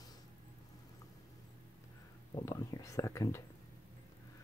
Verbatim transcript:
Hold on here a second.